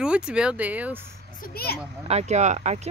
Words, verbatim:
Cruz, meu Deus. Aqui, ó. Aqui,